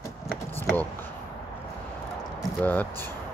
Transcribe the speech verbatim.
Let's look that